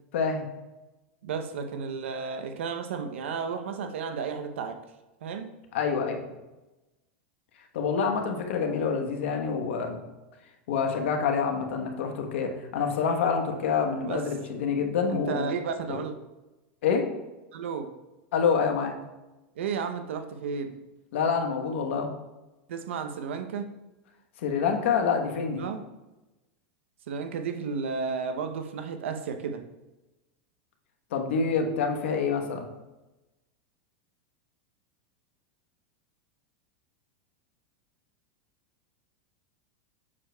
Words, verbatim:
فاهم. بس لكن ال- الكلام مثلا، يعني انا اروح مثلا تلاقيني عند اي حد بتاع اكل، فاهم. ايوه ايوه. طب والله عامة فكرة جميلة ولذيذة يعني و... واشجعك عليها عامة انك تروح تركيا. انا بصراحة فعلا تركيا من البلد اللي بس بتشدني جدا انت و... ايه بقى، مثلا و... اقول. ايه. الو. الو ايوه معاك. ايه يا عم، انت رحت فين؟ لا لا انا موجود والله. تسمع عن سريلانكا؟ سريلانكا؟ لا دي فين دي؟ اه، سريلانكا دي في ال- برضه في ناحية اسيا كده. طب دي بتعمل فيها ايه مثلا؟